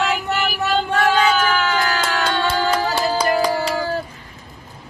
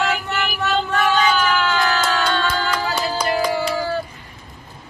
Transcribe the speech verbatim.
Mama, mama, mama,